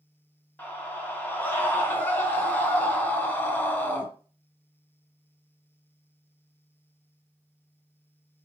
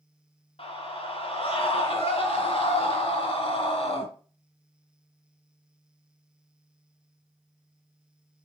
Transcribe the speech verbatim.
(no speech)